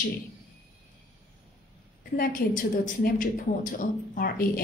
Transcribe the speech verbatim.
Connected to the telemetry port of R A